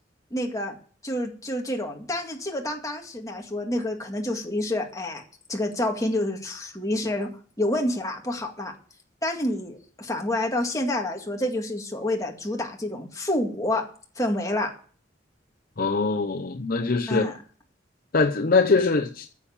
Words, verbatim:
那个就是就是这种，但是这个当当时来说，那个可能就属于是，哎，这个照片就是属于是有问题了，不好了。但是你反过来到现在来说，这就是所谓的主打这种复古氛围了。哦，那就是，嗯。那那就是